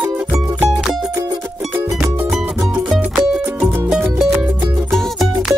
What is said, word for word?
(no speech)